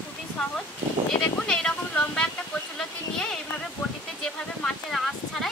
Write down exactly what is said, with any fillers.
খুবই সহজ। এই দেখুন এইরকম লম্বা একটা কচুলতি নিয়ে এইভাবে বটিতে যেভাবে মাছের আঁশ ছাড়াই